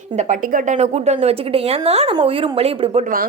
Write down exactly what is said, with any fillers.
இந்த பட்டிக்காட்டான கூட்டம் வந்து வச்சுக்கிட்டு ஏன்னா நம்ம உயிரும் பலி இப்படி போட்டு வாங்க